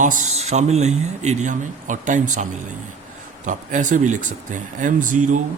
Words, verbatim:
मास शामिल नहीं है एरिया में और टाइम शामिल नहीं है, तो आप ऐसे भी लिख सकते हैं एम ज़ीरो